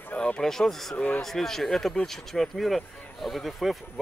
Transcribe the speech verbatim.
Прошел следующее. Это был чемпионат мира вэ дэ эф эф